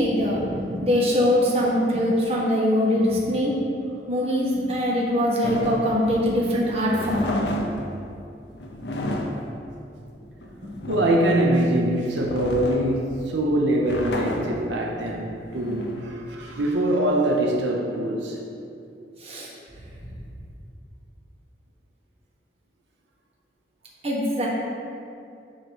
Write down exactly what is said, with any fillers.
Either. They showed some clips from the early Disney movies, and it was like a completely different art form. Oh, I can imagine it's a probably so labor intensive back then too. Before all the digital tools. Exactly.